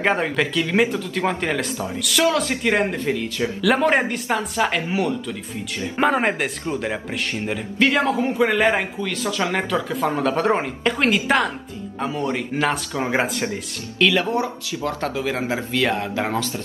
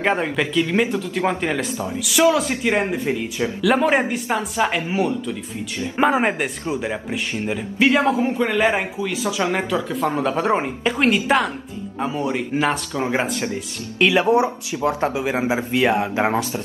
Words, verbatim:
perché vi metto tutti quanti nelle storie. Solo se ti rende felice. L'amore a distanza è molto difficile, ma non è da escludere a prescindere. Viviamo comunque nell'era in cui i social network fanno da padroni e quindi tanti amori nascono grazie ad essi. Il lavoro ci porta a dover andare via dalla nostra